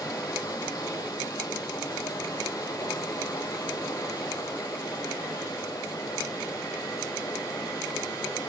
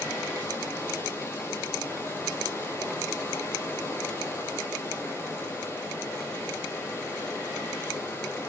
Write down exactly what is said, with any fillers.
(no speech)